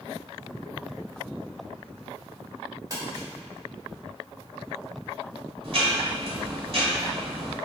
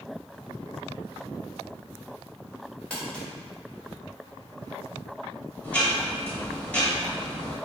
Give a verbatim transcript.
(no speech)